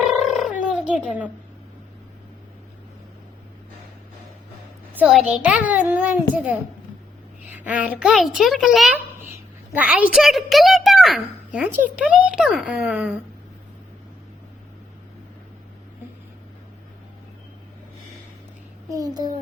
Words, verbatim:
നോക്കിയിട്ടണം. സോറിട്ടാ കാണിച്ചത്. ആർക്കും അയച്ചു കൊടുക്കല്ലേ, അയച്ചു കൊടുക്കല്ലേട്ടാ, ഞാൻ ചിത്തറിയിട്ടോ. ആ ഇത്